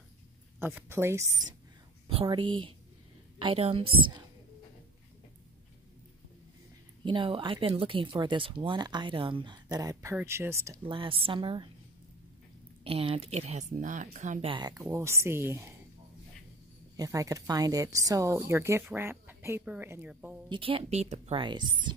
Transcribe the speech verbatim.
of place party items. You know, I've been looking for this one item that I purchased last summer, and it has not come back. We'll see if I could find it. So your gift wrap paper and your bowl, you can't beat the price.